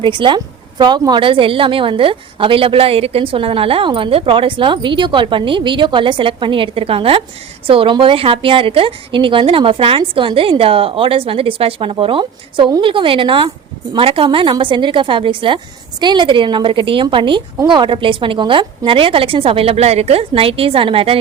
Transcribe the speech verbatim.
ஃபேப்ரிக்ஸில் frock models எல்லாமே வந்து அவைலபிளாக இருக்குன்னு சொன்னதுனால அவங்க வந்து ப்ராடக்ட்ஸ்லாம் வீடியோ கால் பண்ணி வீடியோ காலில் செலக்ட் பண்ணி எடுத்திருக்காங்க. ஸோ ரொம்பவே ஹாப்பியாக இருக்குது. இன்றைக்கி வந்து நம்ம ஃப்ரான்ஸ்க்கு வந்து இந்த ஆர்டர்ஸ் வந்து டிஸ்பேச் பண்ண போகிறோம். ஸோ உங்களுக்கும் வேணும்னா மறக்காமல் நம்ம செந்திரிகா ஃபேப்ரிக்ஸில் ஸ்க்ரீனில் தெரியிற நம்பருக்கு டிஎம் பண்ணி உங்கள் ஆர்டர் ப்ளேஸ் பண்ணிக்கோங்க. நிறைய கலெக்ஷன்ஸ் அவைலபிளாக இருக்குது. Nighties and maternity